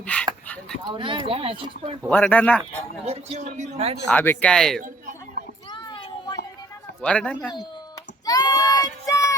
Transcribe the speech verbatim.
वरडाना अबे काय वरडाना